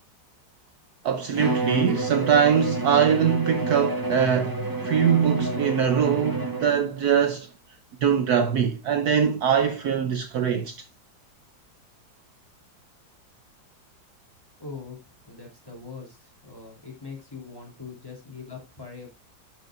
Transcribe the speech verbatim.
Absolutely. Sometimes I will pick up a few books in a row that just don't grab me, and then I feel discouraged. Oh, that's the worst. Uh, it makes you want to just give up forever.